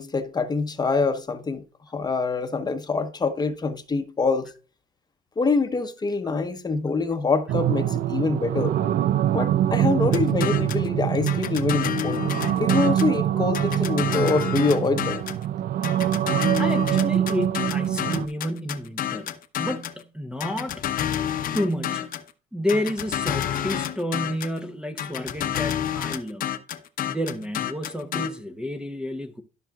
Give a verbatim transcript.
It's like cutting chai or something, or sometimes hot chocolate from street walls. Pune winters feel nice, and holding a hot cup makes it even better. But I have noticed many people eat ice cream even in Pune. Do you also eat cold things in winter, or do you avoid them? I actually eat ice cream even in winter, but not too much. There is a softy store near like Swargat that I love. Their mango softy is very really good.